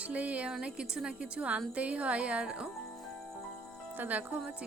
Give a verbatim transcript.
আসলেই মানে কিছু না কিছু আনতেই হয়। আর ও তা দেখো আমার